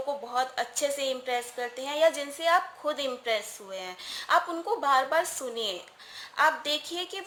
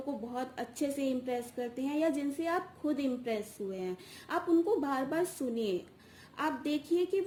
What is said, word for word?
को बहुत अच्छे से इम्प्रेस करते हैं या जिनसे आप खुद इम्प्रेस हुए हैं, आप उनको बार बार सुनिए। आप देखिए कि